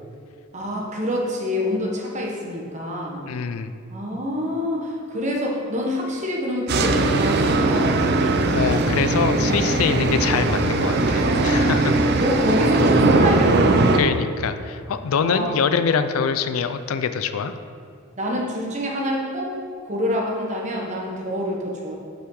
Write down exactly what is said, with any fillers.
아 그렇지. 온도 차가 있으니까. 음. 아 그래서 넌 확실히 그럼 그걸 좋아하는구나. 어, 그래서 스위스에 있는 게 잘 맞는 것 같아. 너 거기서 생활했구나. 그러니까. 어, 너는 여름이랑 겨울 중에 어떤 게 더 좋아? 나는 둘 중에 하나를 꼭 고르라고 한다면 나는 겨울을 더 좋아.